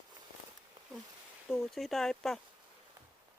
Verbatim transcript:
ดูสิได้ปะ